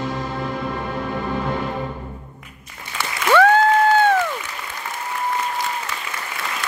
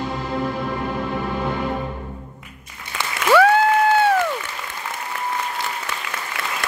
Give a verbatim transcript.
(no speech)